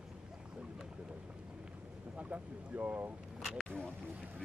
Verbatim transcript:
Send it back to that. That is your...